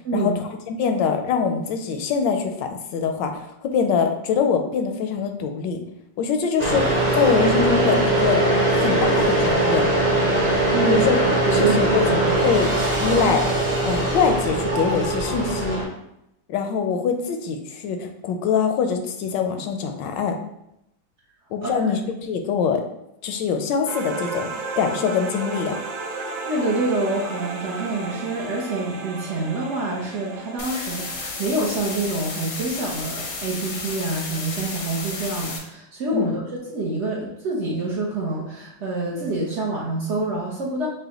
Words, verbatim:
然后突然间变得让我们自己现在去反思的话，会变得觉得我变得非常的独立。我觉得这就是在我人生中的一个很大的转变。比如说事情我总会依赖呃外界去给我一些信息，然后我会自己去谷歌啊，或者自己在网上找答案。我不知道你是不是也跟我就是有相似的这种感受跟经历啊？这个这个我可能感受很深，而且以前的话是他当时没有像这种很精小的 A P P 啊，什么像小红书这样的，所以我们都是自己一个自己就是可能呃自己上网上搜，然后搜不到